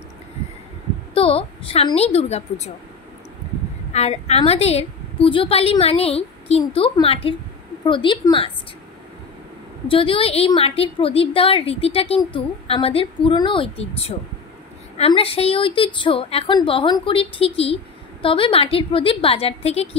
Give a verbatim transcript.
তো সামনেই দুর্গাপুজো, আর আমাদের পুজো পালি মানেই কিন্তু মাটির প্রদীপ মাস্ট। যদিও এই মাটির প্রদীপ দেওয়ার রীতিটা কিন্তু আমাদের পুরনো ঐতিহ্য, আমরা সেই ঐতিহ্য এখন বহন করি ঠিকই, তবে মাটির প্রদীপ বাজার থেকে